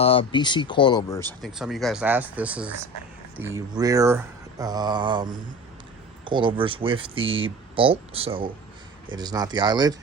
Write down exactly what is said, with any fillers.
Uh, B C coilovers. I think some of you guys asked. This is the rear um, coilovers with the bolt, so it is not the eyelid.